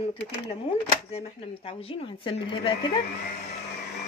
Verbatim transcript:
نقطتين ليمون زي ما احنا متعودين، وهنسمي الله بقى كده.